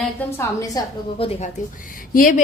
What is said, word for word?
एकदम सामने से आप लोगों को दिखाती हूँ। ये